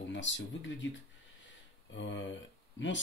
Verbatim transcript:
у нас все выглядит. Но